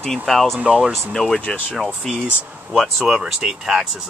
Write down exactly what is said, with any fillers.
fifteen thousand dollars, no additional fees whatsoever, state taxes